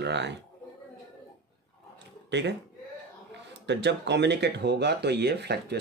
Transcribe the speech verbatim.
रहा है, ठीक है। तो जब कम्युनिकेट होगा तो ये फ्लक्चुएशन